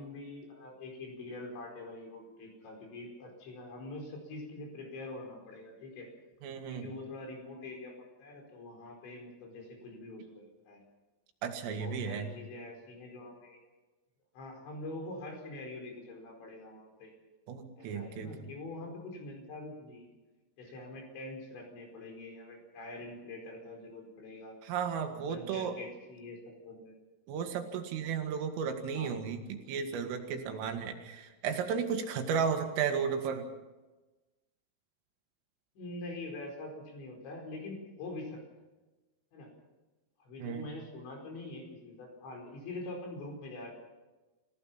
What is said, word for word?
भी अ, एक integral part है भाई वो टेक का, क्योंकि अच्छी का हमें उस सब चीज के लिए प्रिपेयर होना पड़ेगा, ठीक है। हम्म क्योंकि हम्म। वो थोड़ा रिमोट एरिया पड़ता है, तो वहां पे मतलब जैसे कुछ भी हो सकता है। अच्छा ये बहुत भी है। सारी चीजें ऐसी हैं जो हमें, हाँ, हम लोगों को हर सिनेरियो लेके चलना पड़ेगा वहां पे। ओके ऐसा है ओके ना ओके। कि वो वहां पे कुछ मिलता भी तो नहीं है। जैसे हमें टेंट्स रखने पड़ेंगे, हमें टायर इन्फ्लेटर का जरूरत पड़ेगा, हाँ हाँ वो गन तो, जैकेट्स ये सब वगैरह। वो सब तो चीजें हम लोगों को रखनी ही हाँ होंगी क्योंकि ये जरूरत के सामान है। ऐसा तो नहीं कुछ खतरा हो सकता है रोड पर? नहीं, वैसा कुछ नहीं होता है, लेकिन हो भी सकता है है ना। अभी तक हम्म। मैंने सुना तो नहीं है किसी के साथ, हाँ, इसीलिए तो अपन ग्रुप में जा रहे हैं।